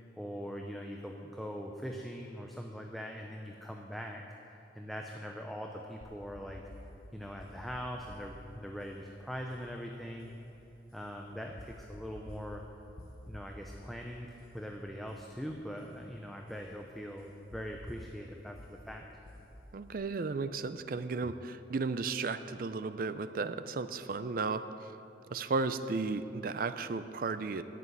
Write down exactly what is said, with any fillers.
or you know you go go fishing or something like that, and then you come back, and that's whenever all the people are like you know at the house and they're they're ready to surprise them and everything. Um, that takes a little more, you know, I guess planning with everybody else too, but you know, I bet he'll feel very appreciative after the fact. Okay, yeah, that makes sense. Kind of get him get him distracted a little bit with that. That sounds fun. Now, as far as the the actual party